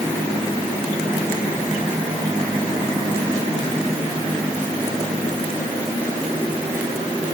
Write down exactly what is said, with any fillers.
(no speech)